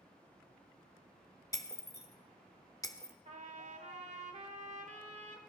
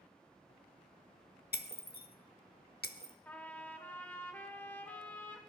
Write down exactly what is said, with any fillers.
(no speech)